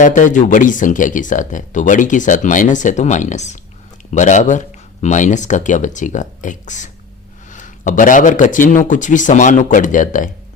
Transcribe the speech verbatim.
आता है जो बड़ी संख्या के साथ है, तो बड़ी के साथ माइनस है तो माइनस, बराबर माइनस का क्या बचेगा x। अब बराबर का चिन्ह कुछ भी समान हो कट जाता है,